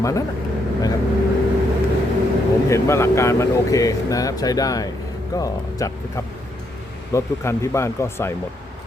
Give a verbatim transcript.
มานั่นนะครับผมเห็นว่าหลักการมันโอเคนะครับใช้ได้ก็จัดครับรถทุกคันที่บ้านก็ใส่หมด